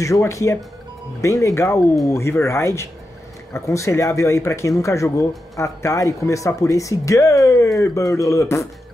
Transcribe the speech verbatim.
Esse jogo aqui é bem legal, o River Raid. Aconselhável aí pra quem nunca jogou Atari, começar por esse game.